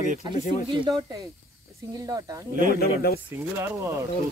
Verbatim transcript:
single dot single dot single or